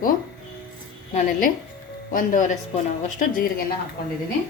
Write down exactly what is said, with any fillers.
ನಾನಿಲ್ಲಿ ಒಂದೂವರೆ ಸ್ಪೂನ್ ಆಗುವಷ್ಟು ಜೀರಿಗೆನ ಹಾಕ್ಕೊಂಡಿದ್ದೀನಿ.